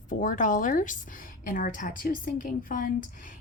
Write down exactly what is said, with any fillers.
four dollars in our tattoo sinking fund.